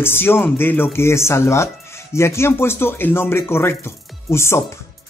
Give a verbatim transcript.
de lo que es Salvat, y aquí han puesto el nombre correcto, Usopp.